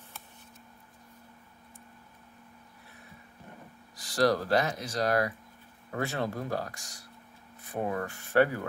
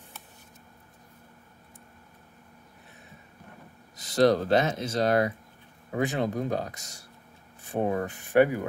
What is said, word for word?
So that is our original boombox for February.